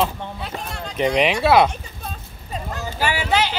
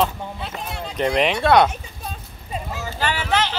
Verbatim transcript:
Que venga. La verdad